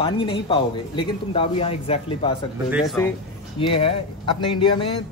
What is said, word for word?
पानी नहीं पाओगे, लेकिन तुम दारू यहाँ एग्जैक्टली पा सकते हो। जैसे ये है अपने इंडिया में